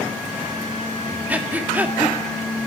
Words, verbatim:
(no speech)